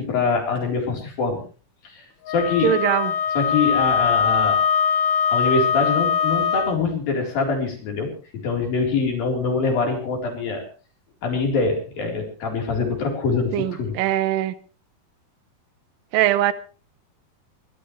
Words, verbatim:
para anemia falciforme. Só que, que legal. Só que a, a, a universidade não estava muito interessada nisso, entendeu? Então eles meio que não, não levaram em conta a minha, a minha ideia. E aí eu acabei fazendo outra coisa no Sim. futuro. É, é eu acho